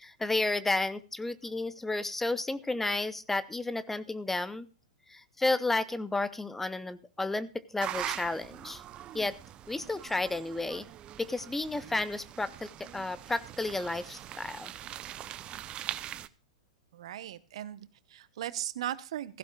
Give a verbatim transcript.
Their dance routines were so synchronized that even attempting them felt like embarking on an Olympic level challenge. Yet, we still tried anyway, because being a fan was practic- uh, practically a lifestyle. Right. And let's not forget